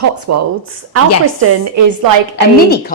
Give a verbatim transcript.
Cotswolds. Alfriston yes. is like a, a mini Cotswolds.